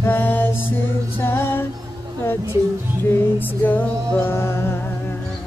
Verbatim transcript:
Passing time, watching dreams go by.